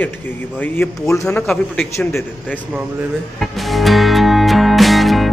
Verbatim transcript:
अटकेगी भाई। ये पोल था ना, काफी प्रोटेक्शन दे देता है इस मामले में।